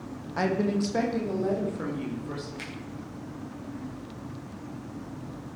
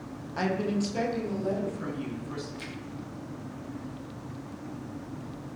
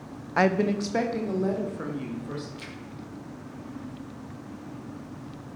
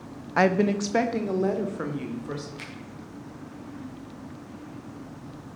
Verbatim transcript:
I've been expecting a letter from you for